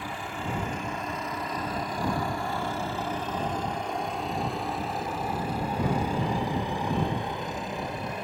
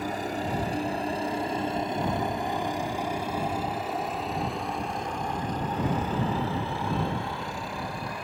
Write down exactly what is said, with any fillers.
(no speech)